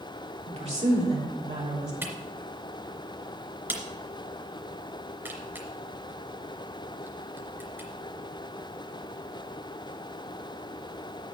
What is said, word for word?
and pursue them fatalism.